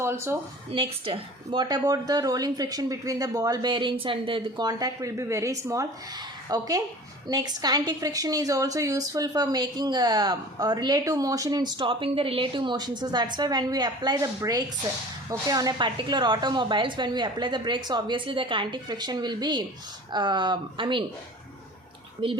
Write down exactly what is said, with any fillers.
Also next, what about the rolling friction between the ball bearings and the, the contact will be very small. Okay. Next, kinetic friction is also useful for making a, a relative motion in stopping the relative motion. So that's why when we apply the brakes, okay, on a particular automobiles, when we apply the brakes, obviously the kinetic friction will be, uh, I mean, will be